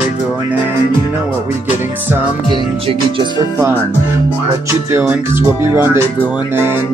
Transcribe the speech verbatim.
Doing, and you know what, we getting some, getting jiggy just for fun. What you doing, cause we'll be rendezvousing and